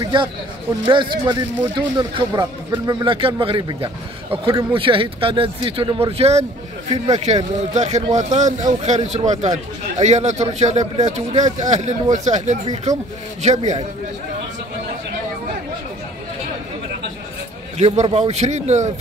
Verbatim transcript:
والناس وللمدن الكبرى في المملكة المغربية. كل مشاهد قناة زيتون مرجان في مكان داخل الوطن أو خارج الوطن، أيها رجال بنات ولاد، أهلا وسهلا بكم جميعا. اليوم أربعة وعشرين